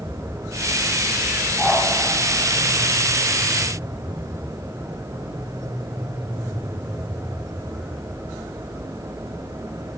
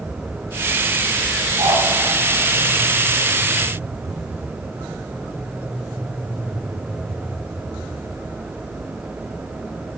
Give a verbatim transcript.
(no speech)